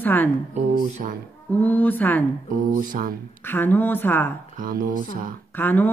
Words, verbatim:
우산 우산 우산 우산 간호사 간호사 간호